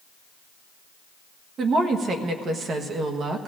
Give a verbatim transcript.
Good morning, Saint Nicholas, says ill luck.